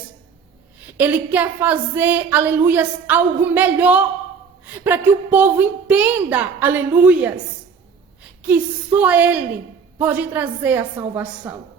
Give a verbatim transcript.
Ele quer fazer, aleluias, algo melhor, para que o povo entenda, aleluias, que só Ele pode trazer a salvação.